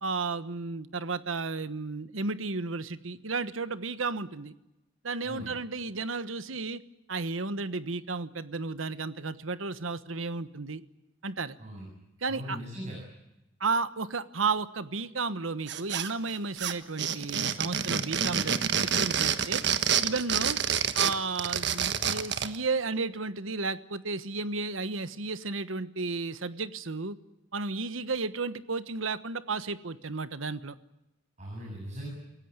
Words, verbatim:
ఆహ్, హ్మ్, తర్వాత హ్మ్, ఎమిటీ యూనివర్సిటీ ఇలాంటి చోట బీకామ్ ఉంటుంది. అవును. దాన్నేమంటారంటే ఈ జనాలు చూసి, "ఆ! ఏముందండి బీకామ్ పెద్ద నువ్వు దానికి అంత ఖర్చు పెట్టవలసిన అవసరం ఏముంటుంది" అంటారు. అవును. కానీ అవును. ఆహ్, హ్మ్, నిజంగా. ఆ ఒక ఆ ఒక్క బీకామ్‌లో మీకు ఎన్‌ఎంఎంఎస్ అనేటువంటి సంస్థలో బీకామ్ గనుక కరిక్యులమ్ చేస్తే ఈవెను ఆహ్, హ్మ్, ఈ సీఏ అనేటువంటిది లేకపోతే సీఎంఏ, ఐఏ సీఎస్ అనేటువంటి సబ్జెక్ట్సు మనం ఈజీగా ఎటువంటి కోచింగ్ లేకుండా పాస్ అయిపోవచ్చనమాట దాంట్లో. అవునండి. నిజంగా.